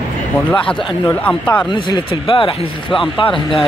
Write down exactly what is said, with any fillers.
ونلاحظ انه الامطار نزلت البارح، نزلت الامطار هنا